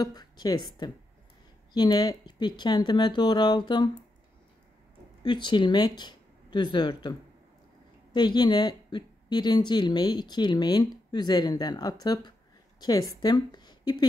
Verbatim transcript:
kestim. Yine ipi kendime doğru aldım. üç ilmek düz ördüm. Ve yine birinci ilmeği iki ilmeğin üzerinden atıp kestim. İpi